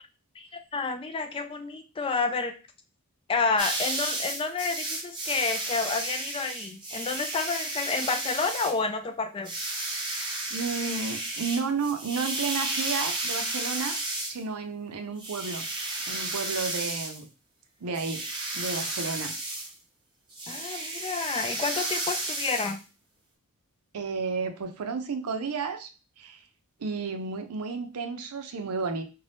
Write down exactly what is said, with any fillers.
Ah, mira, qué bonito. A ver, ah, ¿en dónde, en dónde dijiste que, que habían ido ahí? ¿En dónde estaban? ¿En Barcelona o en otra parte? Mm, no, no, no en plena ciudad de Barcelona, sino en, en un pueblo, en un pueblo de, de ahí, de Barcelona. Ah, mira. ¿Y cuánto tiempo estuvieron? Eh, pues fueron cinco días y muy, muy intensos y muy bonitos.